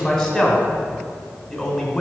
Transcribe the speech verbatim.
by stealth, the only way